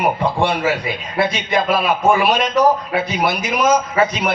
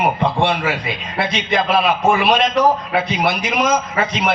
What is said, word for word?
ભગવાન રહેશે. નથી પેપલાના પોલમાં રહેતો, નથી મંદિરમાં, નથી